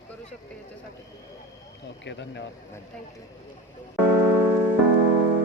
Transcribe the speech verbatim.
करू शकते याच्यासाठी. ओके, धन्यवाद. थँक्यू.